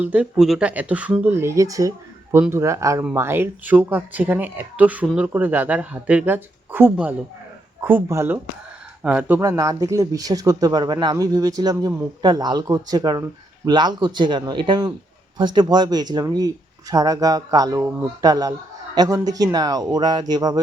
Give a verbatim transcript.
বলতে পুজোটা এত সুন্দর লেগেছে বন্ধুরা, আর মায়ের চোখ আঁকছে এখানে এত সুন্দর করে, দাদার হাতের কাজ খুব ভালো, খুব ভালো। তোমরা না দেখলে বিশ্বাস করতে পারবে না। আমি ভেবেছিলাম যে মুখটা লাল করছে, কারণ লাল করছে কেন এটা আমি ফার্স্টে ভয় পেয়েছিলাম যে সারা গা কালো, মুখটা লাল। এখন দেখি না, ওরা যেভাবে